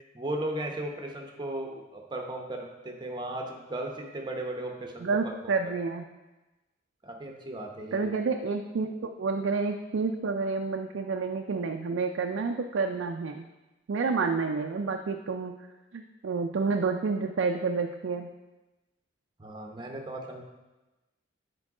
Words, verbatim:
वो लोग ऐसे ऑपरेशंस को परफॉर्म करते थे, वहां आज गर्ल्स इतने बड़े बड़े ऑपरेशन को गर्ल्स परफॉर्म कर रहे करते हैं। हैं। काफी अच्छी बात है ये तभी भी। कहते हैं एक चीज को बोल करें, एक चीज को अगर ये मन के चलेंगे कि नहीं हमें करना है तो करना है। मेरा मानना ये है, बाकी तुम अ, तुमने दो चीज डिसाइड कर रखी है। हाँ मैंने तो मतलब